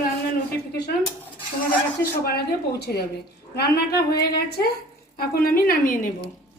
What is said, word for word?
রান্নার নোটিফিকেশন তোমাদের কাছে সবার আগে পৌঁছে যাবে। রান্নাটা হয়ে গেছে, এখন আমি নামিয়ে নেব।